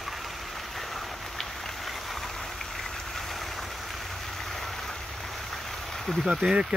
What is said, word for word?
तो दिखाते हैं क्या